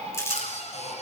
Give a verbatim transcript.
(no speech)